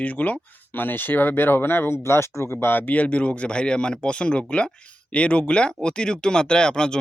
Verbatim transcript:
বিষগুলো মানে সেভাবে বের হবে না এবং ব্লাস্ট রোগ বা বিএলবি রোগ যে ভাইরাস মানে পচন রোগগুলো এই রোগগুলো অতিরিক্ত মাত্রায় আপনার